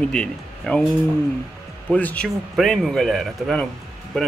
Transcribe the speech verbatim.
dele. É um positivo premium, galera. Tá vendo?